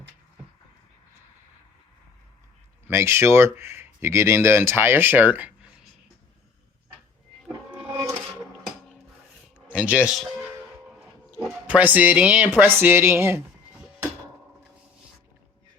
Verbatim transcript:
Make sure you're getting the entire shirt. And just press it in, press it in.